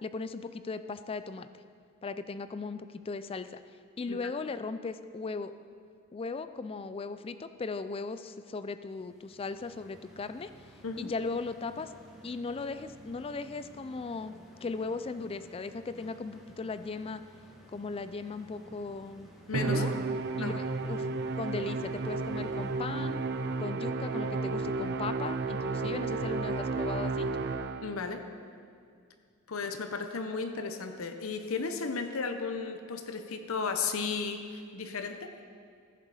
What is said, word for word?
le pones un poquito de pasta de tomate para que tenga como un poquito de salsa. Y luego le rompes huevo, huevo como huevo frito, pero huevos sobre tu, tu salsa, sobre tu carne, y Ujú. ya luego lo tapas y no lo dejes, no lo dejes como que el huevo se endurezca, deja que tenga como un poquito la yema, como la yema un poco Menos. dura, y Ajá. luego, uf, con delicia, te puedes comer con pan, con yuca, con lo que te guste, con papa, inclusive, no sé si alguna vez has probado así. Vale. Pues me parece muy interesante. ¿Y tienes en mente algún postrecito así diferente?